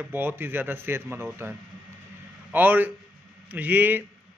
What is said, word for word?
बहुत ही ज़्यादा सेहतमंद होता है। और ये